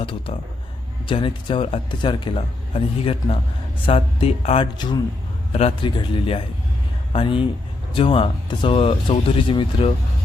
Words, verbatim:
होता, ज्याने तिच्यावर अत्याचार केला आणि ही घटना सात ते आठ जून रात्री घडलेली आहे। आणि जेव्हा त्याचा चौधरीचे मित्र